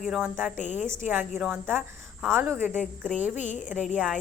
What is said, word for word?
ಆಗಿರೋಂಥ ಟೇಸ್ಟಿಯಾಗಿರೋಂಥ ಆಲೂಗೆಡ್ಡೆ gravy ready ಆಯಿತು.